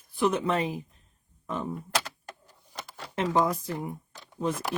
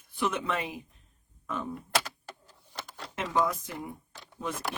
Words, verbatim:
so that my um, embossing was